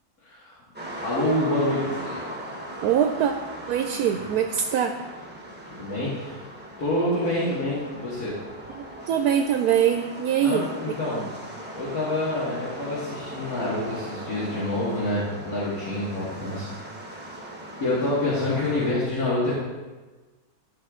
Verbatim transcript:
Opa, noite, como é que você tá? Bem? Tudo bem também, você? Tô bem também. E Ah, aí? então, eu tava, eu tava assistindo Naruto esses dias de novo, né? Narutinho, né? E eu tava pensando que o universo de Naruto é